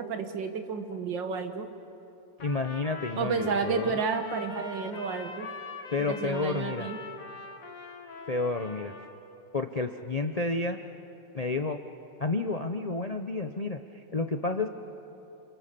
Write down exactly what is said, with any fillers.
parecía y te confundía o algo. Imagínate. O no, pensaba no, que tú eras pareja de él o algo. Pero peor, mira. Peor, mira. Porque el siguiente día me dijo, amigo, amigo, buenos días, mira, lo que pasa es